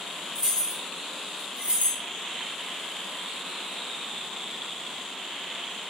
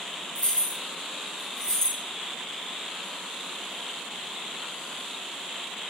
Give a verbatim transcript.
(no speech)